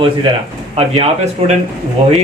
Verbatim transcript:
इसी तरह अब यहाँ पे स्टूडेंट वही